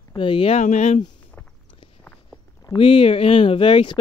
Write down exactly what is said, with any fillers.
But yeah, man, we are in a very special